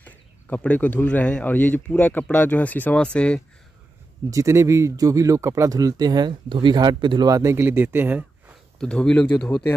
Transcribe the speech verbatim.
कपड़े को धुल रहे हैं। और ये जो पूरा कपड़ा जो है सिसवा से जितने भी जो भी लोग कपड़ा धुलते हैं धोबी घाट पे धुलवाने के लिए देते हैं, तो धोबी लोग जो धोते हैं